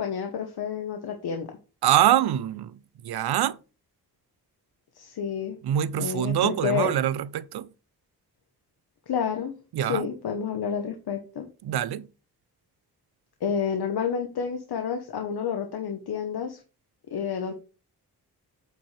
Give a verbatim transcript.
acompañada, pero fue en otra tienda. Ah, ¿ya? Sí. Muy eh, profundo, ¿podemos hablar porque, al respecto? claro, Ya, sí, podemos hablar al respecto. dale. Eh, normalmente en Starbucks a uno lo rotan en tiendas, eh,